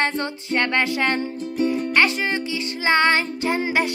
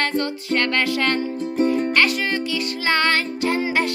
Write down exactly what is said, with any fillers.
sebesen, eső kislány csendesen.